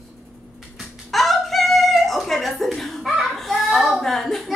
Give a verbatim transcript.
Okay, okay, that's enough. All done.